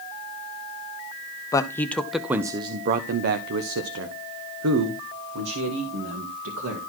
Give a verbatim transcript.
But he took the quinces and brought them back to his sister, who, when she had eaten them, declared,